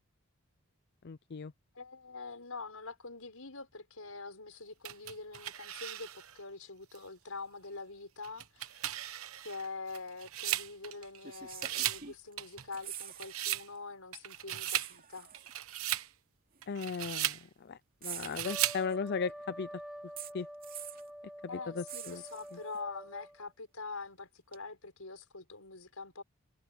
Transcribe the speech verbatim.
Anch'io. Ehm, no, non la condivido perché ho smesso di condividere le mie canzoni dopo che ho ricevuto il trauma della vita, che è condividere le Che si sta mie, i miei gusti musicali con qualcuno e non sentirmi capita. Eh, vabbè, ma questa è una cosa che capita a tutti. È Eh capitato a sì, lo so, tutti. però a me capita in particolare perché io ascolto musica un po'